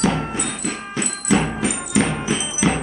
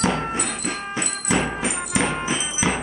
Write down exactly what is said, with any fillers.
(no speech)